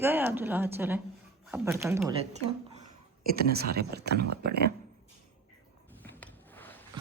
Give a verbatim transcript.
क्या यार चला चले। अब बर्तन धो लेती हूँ, इतने सारे बर्तन हुए पड़े हैं।